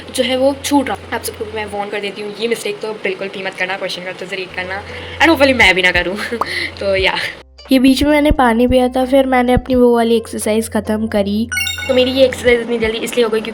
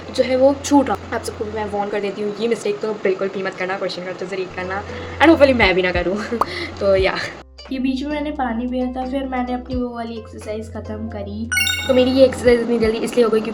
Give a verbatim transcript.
जो है वो छूट रहा। आप सबको भी मैं वॉर्न कर देती हूँ, ये मिस्टेक तो बिल्कुल भी मत करना, क्वेश्चन करते ज़रूर करना एंड होपफुली मैं भी ना करूँ। तो या ये बीच में मैंने पानी पिया था, फिर मैंने अपनी वो वाली एक्सरसाइज ख़त्म करी। तो मेरी ये एक्सरसाइज इतनी जल्दी इसलिए हो गई क्योंकि